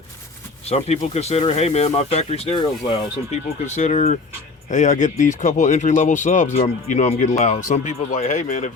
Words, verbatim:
Some people consider, hey man, my factory stereo's loud. Some people consider, hey, I get these couple entry level subs and I'm, you know, I'm getting loud. Some people's like, hey man, if